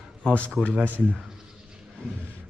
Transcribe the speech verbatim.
O skurwesyn.